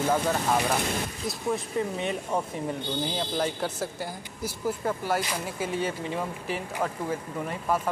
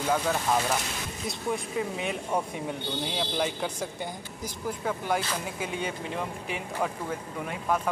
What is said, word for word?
बुलागर हावड़ा। इस पोस्ट पे मेल और फीमेल दोनों ही अप्लाई कर सकते हैं। इस पोस्ट पे अप्लाई करने के लिए मिनिमम टेंथ और ट्वेल्थ दोनों ही पास